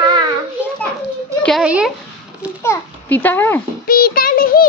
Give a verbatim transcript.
क्या है ये? पीता। पीता है? पीता नहीं।